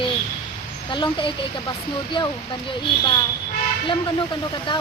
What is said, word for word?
kalong kay kay kabasngod yaw banyo iba lam kano kano kadaw